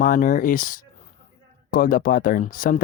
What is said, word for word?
manner is called a pattern. Sometimes